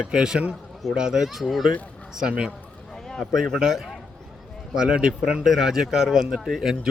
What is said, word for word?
Vacation കൂടാതെ ചൂട് സമയം. അപ്പോൾ ഇവിടെ പല ഡിഫറെൻ്റ് രാജ്യക്കാർ വന്നിട്ട് എൻജോയ്